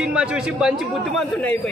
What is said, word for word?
cinema చూసి మంచి బుద్ధిమంతుడు అయిపోయి